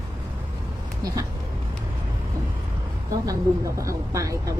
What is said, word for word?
เนี่ยค่ะก็บางมุมเราก็เอาปลายเอา